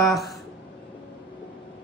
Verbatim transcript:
Ach.